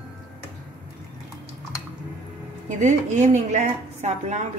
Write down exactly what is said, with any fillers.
இது ஈவினிங்ல சாப்பிடலாம்.